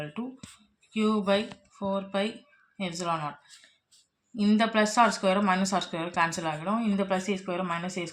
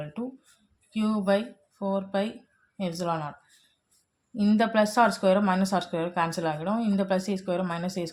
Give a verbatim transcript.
to q by four pi epsilon naught. இந்த plus r square minus r square cancel ஆகிடும். இந்த plus a square minus a